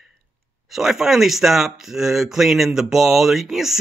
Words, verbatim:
So I finally stopped uh, cleaning the ball. You can see